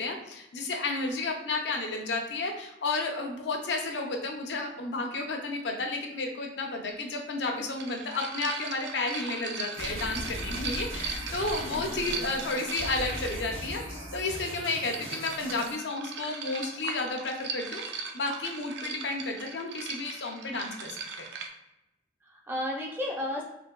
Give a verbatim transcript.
हैं, जिससे एनर्जी अपने आप ही आने लग जाती है। और अ, बहुत से ऐसे लोग होते हैं, मुझे बाकियों का तो नहीं पता, लेकिन मेरे को इतना पता है कि जब पंजाबी सॉन्ग बनता है अपने आप ही हमारे पैर हिलने लग जाते हैं डांस करने के लिए। तो वो चीज़ अ, थोड़ी-सी अलग चली जाती है। तो इस करके मैं ये कहती हूँ कि मैं पंजाबी सॉन्ग्स को मोस्टली ज़्यादा प्रेफ़र करती हूँ। बाकी मूड पे डिपेंड करता है कि हम किसी भी सॉन्ग पे डांस कर सकते हैं। अ, देखिए अ